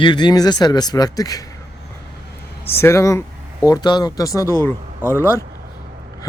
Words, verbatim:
girdiğimizde serbest bıraktık. Seranın orta noktasına doğru arılar